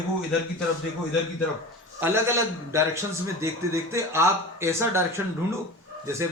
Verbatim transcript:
देखो, इधर की तरफ देखो, इधर की तरफ, अलग अलग डायरेक्शंस में देखते देखते आप ऐसा डायरेक्शन ढूंढो जैसे